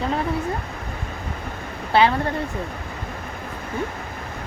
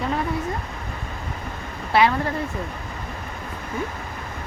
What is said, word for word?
কেন ব্যথা হয়েছে? পায়ের মধ্যে ব্যথা হয়েছে? হুম